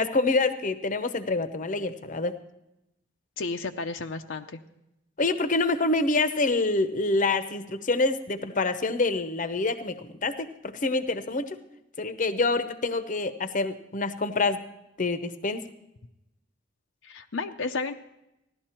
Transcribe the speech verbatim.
las comidas que tenemos entre Guatemala y El Salvador. Sí, se parecen bastante. Oye, ¿por qué no mejor me envías el, las instrucciones de preparación de la bebida que me comentaste? Porque sí me interesó mucho. Solo que yo ahorita tengo que hacer unas compras de despensa. Bye, está bien.